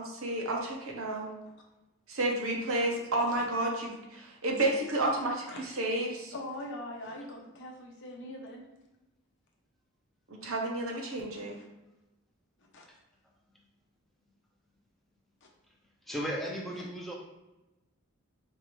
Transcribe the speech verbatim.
I'll see, I'll check it now. Saved replays. Oh my god, you, it basically automatically saves. Oh yeah, yeah, you got to be careful you say near then. I'm telling you, let me change it. So wait, anybody who's up